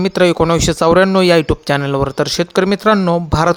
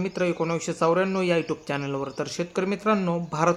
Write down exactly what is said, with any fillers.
मित्र एकोणीसशे चौऱ्याण्णव या यूट्यूब चॅनलवर. तर शेतकरी मित्रांनो, भारत